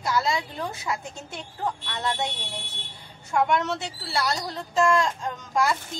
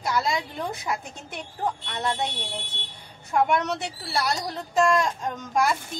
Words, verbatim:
কালারগুলো সাথে কিন্তু একটু আলাদাই এনেছি। সবার মধ্যে একটু লাল হলুদটা বাদ দিয়ে